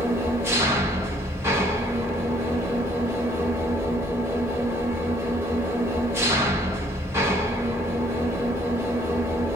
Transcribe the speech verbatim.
(no speech)